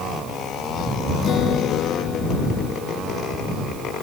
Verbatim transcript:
(no speech)